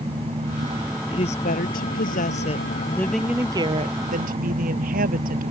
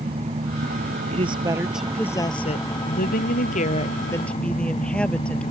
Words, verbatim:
It is better to possess it, living in a garret, than to be the inhabitant